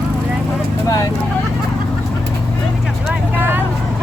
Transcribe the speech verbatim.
บ๊ายบาย